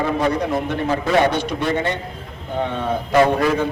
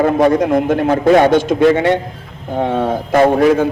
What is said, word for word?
ಪ್ರಾರಂಭವಾಗಿದೆ, ನೋಂದಣಿ ಮಾಡಿಕೊಳ್ಳಿ. ಆದಷ್ಟು ಬೇಗನೆ ತಾವು ಹೇಳಿದಂತೆ